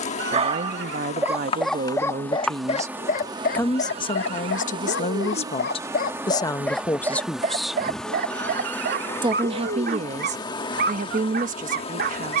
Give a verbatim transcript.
winding by the bridle road among the trees, comes sometimes to this lonely spot the sound of horses' hoofs. Seven happy years I have been the mistress of Bleak House.